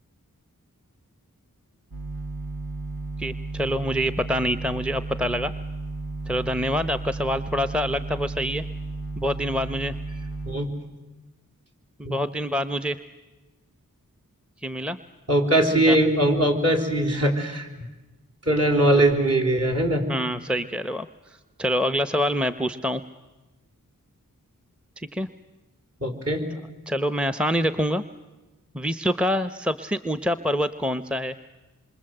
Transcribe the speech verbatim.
कि चलो, मुझे ये पता नहीं था, मुझे अब पता लगा। चलो धन्यवाद, आपका सवाल थोड़ा सा अलग था पर सही है। बहुत दिन बाद मुझे बहुत दिन बाद मुझे ये मिला। अवकाशीय अव, अवकाशीय थोड़ा नॉलेज मिल गया है ना। हाँ सही कह रहे हो आप। चलो अगला सवाल मैं पूछता हूँ, ठीक है? ओके चलो मैं आसान ही रखूंगा। विश्व का सबसे ऊंचा पर्वत कौन सा है?